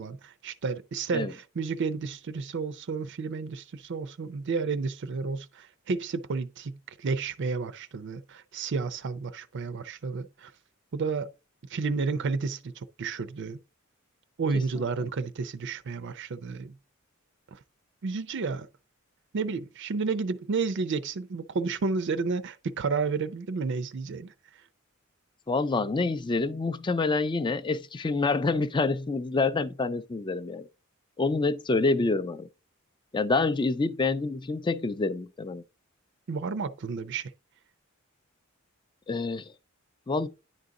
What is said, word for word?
olan işler, ister Evet. müzik endüstrisi olsun, film endüstrisi olsun, diğer endüstriler olsun, hepsi politikleşmeye başladı, siyasallaşmaya başladı. Bu da filmlerin kalitesini çok düşürdü. Oyuncuların Kesinlikle. kalitesi düşmeye başladı. Üzücü ya. Ne bileyim, şimdi ne gidip ne izleyeceksin? Bu konuşmanın üzerine bir karar verebildin mi ne izleyeceğini? Valla ne izlerim? Muhtemelen yine eski filmlerden bir tanesini, dizilerden bir tanesini izlerim yani. Onu net söyleyebiliyorum abi. Ya daha önce izleyip beğendiğim bir film tekrar izlerim muhtemelen. Var mı aklında bir şey? Ee, Vallahi